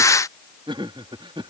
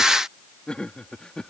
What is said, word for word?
(no speech)